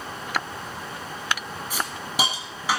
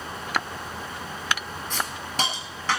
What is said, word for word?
(no speech)